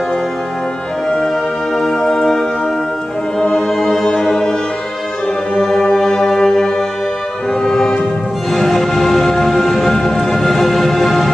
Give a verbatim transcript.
(no speech)